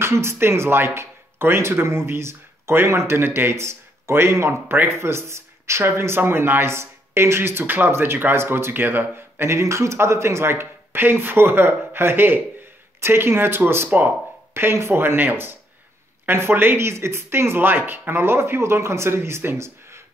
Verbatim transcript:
includes things like going to the movies, going on dinner dates, going on breakfasts, traveling somewhere nice, entries to clubs that you guys go together. And it includes other things like paying for her, her hair, taking her to a spa, paying for her nails. And for ladies, it's things like, and a lot of people don't consider these things,